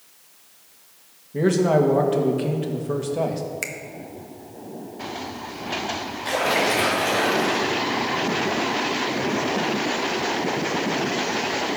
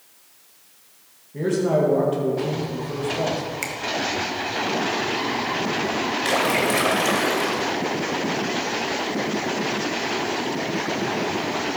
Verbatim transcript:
Mears and I walked till we came to the first bus.